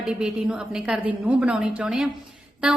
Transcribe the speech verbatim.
ਤੁਹਾਡੀ ਬੇਟੀ ਨੂੰ ਆਪਣੇ ਘਰ ਦੀ ਨੂੰਹ ਬਣਾਉਣੀ ਚਾਹੁੰਦੇ ਆ